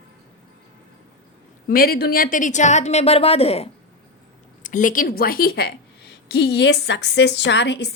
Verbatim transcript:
मेरी दुनिया तेरी चाहत में बर्बाद है, लेकिन वही है कि ये सक्सेस चाह रहे हैं, इस